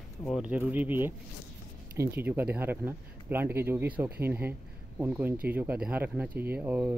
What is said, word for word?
और ज़रूरी भी है इन चीज़ों का ध्यान रखना। प्लांट के जो भी शौकीन हैं उनको इन चीज़ों का ध्यान रखना चाहिए और